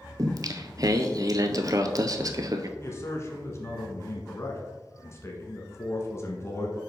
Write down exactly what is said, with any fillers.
Hej, jag gillar inte att prata så jag ska sjunga. The assertion is not only incorrect in stating that force was employed